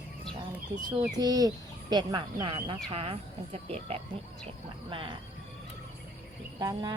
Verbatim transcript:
ทิชชู่ที่เปียกหมาดๆนะคะมันจะเปียกแบบนี้เปียกหมาดๆด้านหน้า